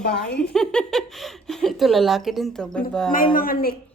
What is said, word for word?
Bye. Ito lalaki din to. Bye-bye. May mga neck